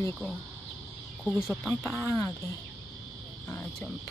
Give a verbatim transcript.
그리고 거기서 빵빵하게 아, 좀